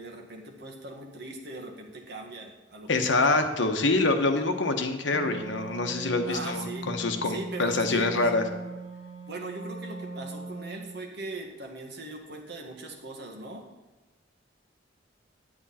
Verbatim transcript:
De repente puede estar muy triste, de repente cambia a lo que es. Exacto, sí, lo, lo mismo como Jim Carrey, ¿no? No sé si lo has visto Ah, con sí, sus sí, pero conversaciones raras. fíjate, bueno, yo creo que lo que pasó con él fue que también se dio cuenta de muchas cosas, ¿no?